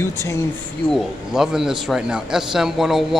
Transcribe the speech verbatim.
Butane fuel. Loving this right now. S M one oh one.